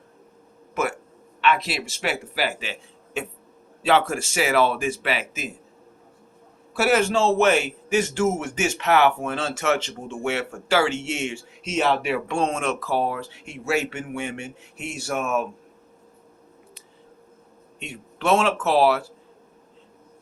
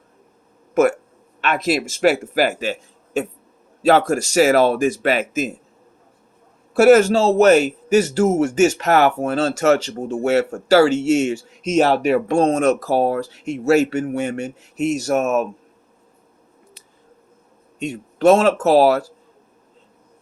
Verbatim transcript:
But I can't respect the fact that if y'all could have said all this back then. Because there's no way this dude was this powerful and untouchable to where for thirty years he out there blowing up cars, he raping women, he's um he's blowing up cars,